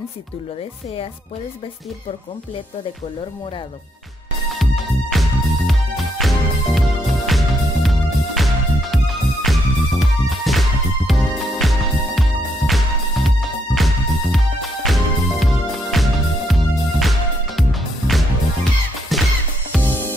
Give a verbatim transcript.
Si tú lo deseas, puedes vestir por completo de color morado.